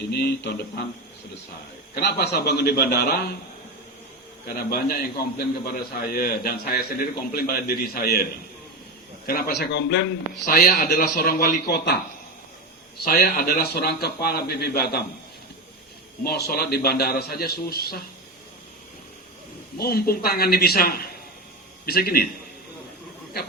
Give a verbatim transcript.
Ini tahun depan selesai. Kenapa saya bangun di bandara? Karena banyak yang komplain kepada saya, dan saya sendiri komplain pada diri saya. Kenapa saya komplain? Saya adalah seorang wali kota. Saya adalah seorang kepala B P Batam. Mau sholat di bandara saja susah. Mumpung tangannya bisa, bisa gini.